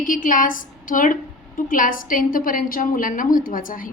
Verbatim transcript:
की class third to class टेन्थपर्यंतच्या मुलांना महत्त्वाचा आहे.